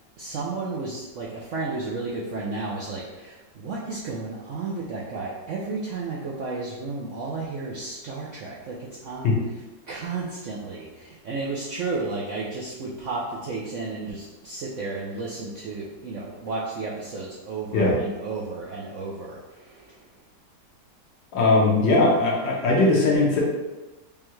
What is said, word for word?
someone was like, a friend who's a really good friend now was like, what is going on with that guy? Every time I go by his room, all I hear is Star Trek. Like, it's on constantly. And it was true. Like, I just would pop the tapes in and just sit there and listen to, you know, watch the episodes over yeah. and over and over. Um, yeah, I, I do the same thing.